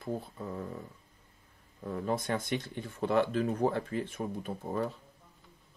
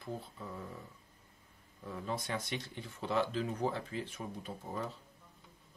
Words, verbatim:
pour euh, euh, lancer un cycle, il faudra de nouveau appuyer sur le bouton Power